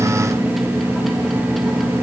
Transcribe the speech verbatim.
(no speech)